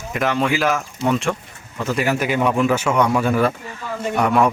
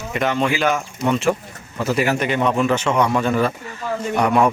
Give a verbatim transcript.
এটা মহিলা মঞ্চ, অর্থাৎ এখান থেকে মা বোনরা সহ আম্মাজানেরা মা